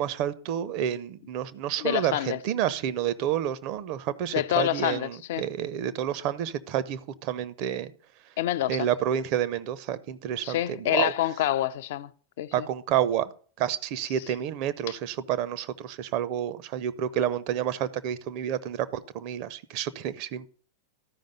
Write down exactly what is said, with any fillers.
más alto en, no, no solo de, de Argentina, Andes. Sino de todos los, ¿no? Los Alpes. De todos los Andes, en, sí. eh, de todos los Andes está allí justamente en, Mendoza. En la provincia de Mendoza. Qué interesante. Sí, wow. El Aconcagua se llama. Sí, sí. Aconcagua, casi siete mil metros. Eso para nosotros es algo, o sea, yo creo que la montaña más alta que he visto en mi vida tendrá cuatro mil, así que eso tiene que ser